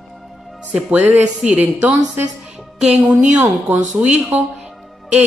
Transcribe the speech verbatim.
Se puede decir entonces que en unión con su Hijo,